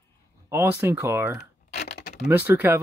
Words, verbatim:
Austin Carr, Mister Cavalier.